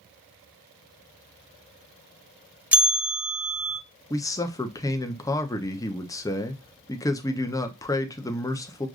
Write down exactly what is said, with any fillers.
We suffer pain and poverty, he would say, because we do not pray to the merciful